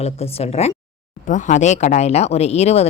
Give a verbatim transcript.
உங்களுக்கு சொல்கிறேன். இப்போ அதே கடாயில் ஒரு இருபது